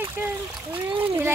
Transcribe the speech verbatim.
We're in.